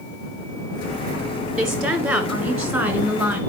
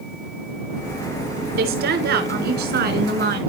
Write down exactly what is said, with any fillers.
They stand out on each side in the line.